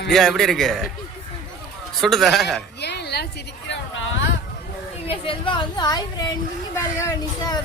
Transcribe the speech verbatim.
தியா எப்படி இருக்கு? சுடுதா? ஏன் எல்லாம் சிரிக்கிறோம்னா இங்க செல்வா வந்து ஹாய் ஃப்ரெண்ட் இங்க பாருங்க நிஷா